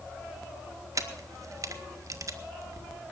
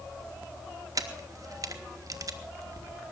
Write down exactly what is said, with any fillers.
(no speech)